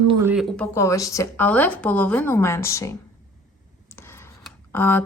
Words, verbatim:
нулій упаковочці, але в половину менший.